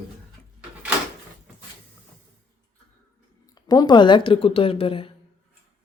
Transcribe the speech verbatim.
Помпа електрику теж бере.